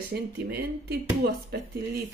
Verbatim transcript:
sentimenti, tu aspetti lì